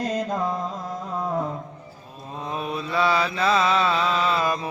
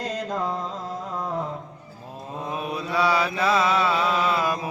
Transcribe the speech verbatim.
না মাওলানা